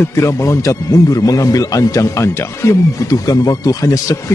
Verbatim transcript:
segera meloncat mundur mengambil ancang-ancang. Ia membutuhkan waktu hanya sekejap